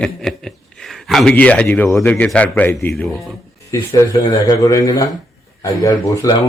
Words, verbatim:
আমি গিয়ে হাজির হবো, ওদেরকে সারপ্রাইজ দিয়ে দেবো। সিস্টারের সঙ্গে দেখা করে নিলাম, আজকে আর বসলাম